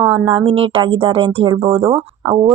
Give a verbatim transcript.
Nominate ಆಗಿದ್ದಾರೆ ಅಂತ ಹೇಳ್ಬೋದು.